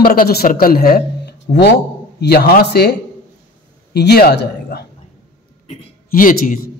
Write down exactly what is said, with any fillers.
number का जो circle है वो यहां से ये आ जाएगा, ये चीज